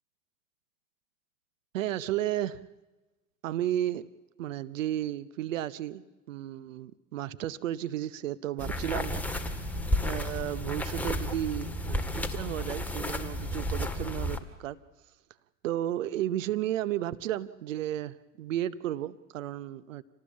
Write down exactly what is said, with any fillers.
হ্যাঁ, আসলে আমি মানে যে ফিল্ডে আছি, উম মাস্টার্স করেছি ফিজিক্সে। তো ভাবছিলাম আ ভবিষ্যতে যদি মানে টিচার হওয়া যায় সেজন্য কিছু পদক্ষেপ নেওয়া দরকার। তো এই বিষয় নিয়ে আমি ভাবছিলাম যে বিএড করব। কারণ আ